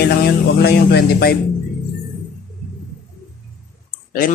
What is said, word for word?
lang yun, wag lang yung twenty-five.